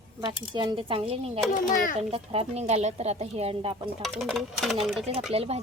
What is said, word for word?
बाकीचे अंडे चांगले निघाले आणि एक अंडं खराब निघालं तर आता हे अंडं आपण टाकून देऊ. तीन अंड्याचेच आपल्याला भाजी